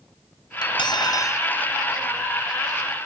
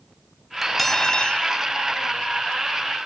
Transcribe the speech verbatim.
(no speech)